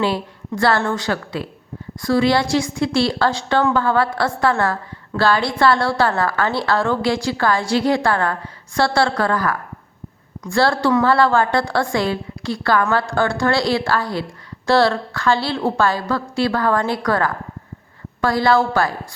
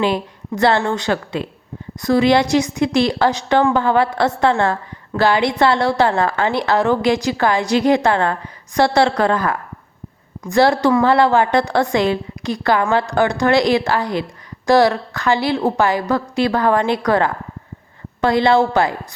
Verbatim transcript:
जाणवू शकते. सूर्याची स्थिती अष्टम भावात असताना गाडी चालवताना आणि आरोग्याची काळजी घेताना सतर्क राहा. जर तुम्हाला वाटत असेल की कामात अडथळे येत आहेत तर खालील उपाय भक्तिभावाने करा. पहिला उपाय,